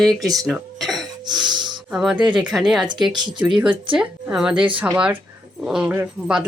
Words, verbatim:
হরে কৃষ্ণ। আমাদের এখানে আজকে খিচুড়ি হচ্ছে। আমাদের সবার বাদ